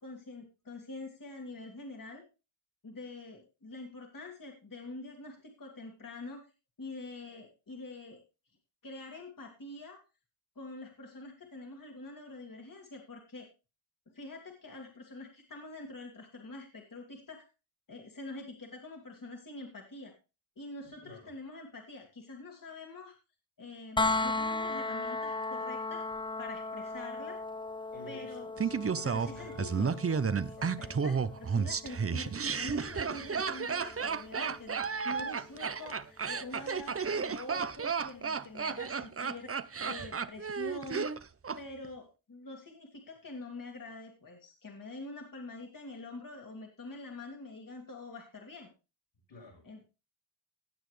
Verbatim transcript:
conscien- conciencia a nivel general de la importancia de un diagnóstico temprano y de, y de crear empatía con las personas que tenemos alguna neurodivergencia, porque fíjate que a las personas que estamos dentro del trastorno de espectro autista eh, se nos etiqueta como personas sin empatía y nosotros Claro. tenemos empatía. Quizás no sabemos, eh, no tenemos las herramientas correctas para expresarla, pero, Think of pero yourself sí as sentimos. luckier than an actor on stage. Pero no significa que no me agrade, pues, que me den una palmadita en el hombro o me tomen la mano y me digan todo va a estar bien. Claro. En-